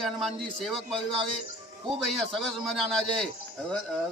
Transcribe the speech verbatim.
હનુમાનજી સેવક વિભાગે ખૂબ અહીંયા સરસ મજાના જે